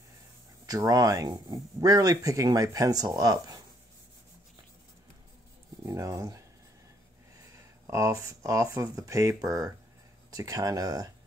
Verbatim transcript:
drawing, rarely picking my pencil up. You know, off off of the paper to kind of